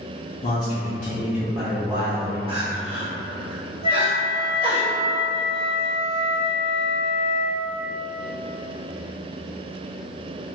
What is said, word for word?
Monster continued to utter wild noises.